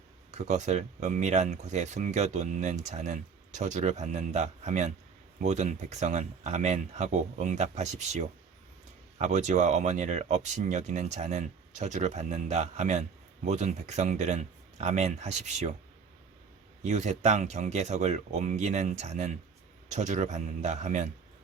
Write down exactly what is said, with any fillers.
그것을 은밀한 곳에 숨겨놓는 자는 저주를 받는다 하면 모든 백성은 아멘 하고 응답하십시오. 아버지와 어머니를 업신여기는 자는 저주를 받는다 하면 모든 백성들은 아멘 하십시오. 이웃의 땅 경계석을 옮기는 자는 저주를 받는다 하면